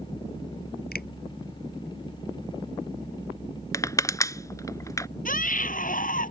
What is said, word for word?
(no speech)